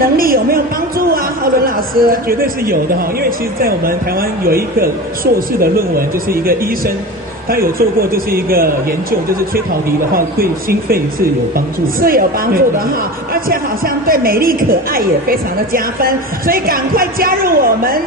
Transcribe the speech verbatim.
能力有没有帮助啊？浩伦老师，绝对是有的哈，因为其实，在我们台湾有一个硕士的论文，就是一个医生，他有做过就是一个研究，就是吹陶笛的话，对心肺是有帮助的，是有帮助的哈，而且好像对美丽可爱也非常的加分，所以赶快加入我们。